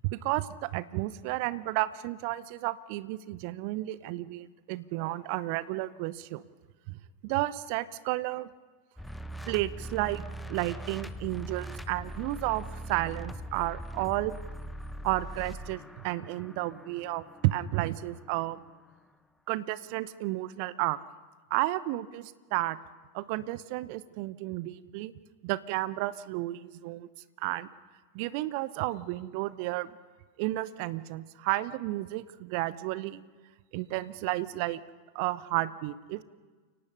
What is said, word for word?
because the atmosphere and production choices of K B C genuinely elevate it beyond a regular quiz show. The set's color plates like lighting, angels, and use of silence are all orchestrated and in the way of amplifies a contestant's emotional arc. I have noticed that a contestant is thinking deeply, the camera slowly zooms and giving us a window their inner tensions, while the music gradually intensifies like a heartbeat. It